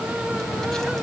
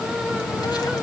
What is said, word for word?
(no speech)